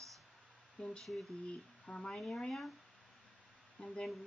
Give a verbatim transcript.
into the carmine area, and then